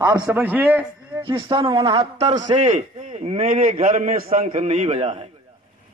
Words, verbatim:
आप समझिए कि सन उनहत्तर से मेरे घर में शंख नहीं बजा है।